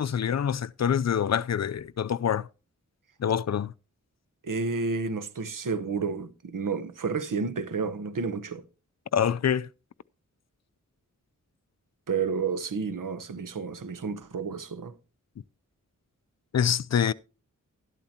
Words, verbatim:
salieron los actores de doblaje de God of War, de voz, perdón. Eh, no estoy seguro. No, fue reciente, creo. No tiene mucho. Ah, ok. Pero sí, no, se me hizo, se me hizo un robo eso, ¿no? Este,